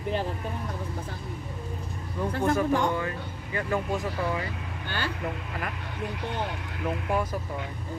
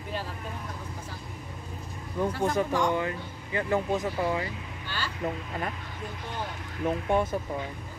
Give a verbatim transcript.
Bilagag ko nang magbasa. Long po sa torn. Long po sa torn. Ha? Long, ano? Long po. Long po sa torn.